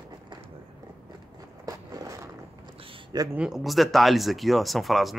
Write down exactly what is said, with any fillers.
E alguns detalhes aqui, ó, são falados